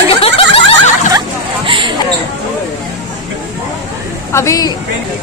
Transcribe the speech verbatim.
अभी